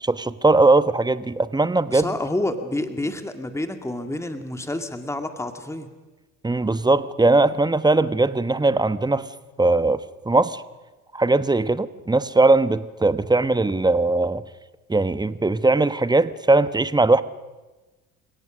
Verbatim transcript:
ش- شطار قوي قوي في الحاجات دي، اتمنى صح، بجد. هو بي بيخلق ما بينك وما بين المسلسل ده علاقة عاطفية. امم بالظبط، يعني انا اتمنى فعلا بجد ان احنا يبقى عندنا في في مصر حاجات زي كده، ناس فعلا بت بتعمل ال يعني بتعمل حاجات فعلا تعيش مع الواحد.